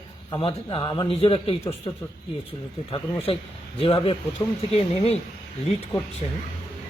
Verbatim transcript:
আমার আমার নিজের একটা ইতস্তত দিয়েছিল। তো ঠাকুরমশাই যেভাবে প্রথম থেকে নেমেই লিড করছেন,